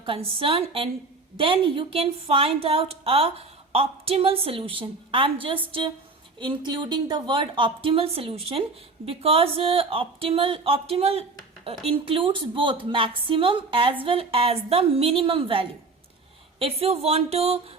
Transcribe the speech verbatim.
concern, and then you can find out a optimal solution. I'm just uh, including the word optimal solution because uh, optimal optimal uh, includes both maximum as well as the minimum value. If you want to